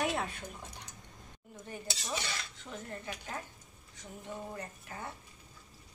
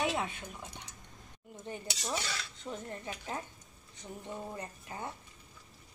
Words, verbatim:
এই আসল কথা। বন্ধুরা, এই দেখো সজনে ডাঁটার সুন্দর একটা